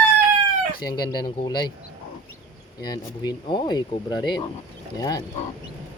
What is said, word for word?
Kasi ang ganda ng kulay. Yan, abuhin. Oy, cobra rin. Yan.